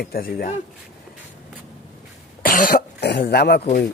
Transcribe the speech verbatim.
দেখতেছি যা জামা কই